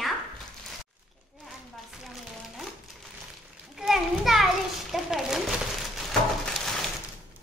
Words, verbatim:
Unbox ചെയ്യാൻ പോവാണ്. എനിക്കിത് എന്തായാലും ഇഷ്ടപ്പെടും.